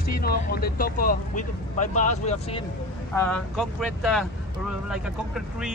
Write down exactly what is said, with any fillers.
seen on the top uh, with by bus, we have seen uh, concrete, uh, like a concrete tree.